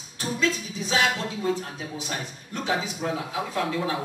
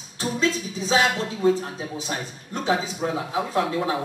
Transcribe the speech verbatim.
to meet the desired body weight and table size. Look at this brother. If I'm the one I